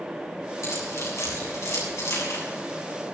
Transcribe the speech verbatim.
(no speech)